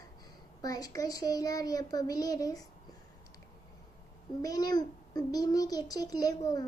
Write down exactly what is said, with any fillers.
Başka şeyler yapabiliriz. Benim bini geçecek Legom